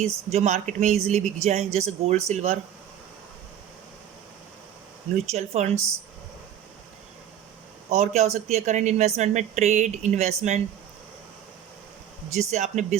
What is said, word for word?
जो मार्केट में इजीली बिक जाए, जैसे गोल्ड, सिल्वर, म्यूचुअल फंड्स। और क्या हो सकती है करंट इन्वेस्टमेंट में? ट्रेड इन्वेस्टमेंट, जिससे आपने